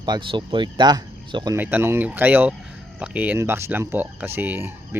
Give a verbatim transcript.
pagsuporta. So kung may tanong kayo, paki-inbox lang po kasi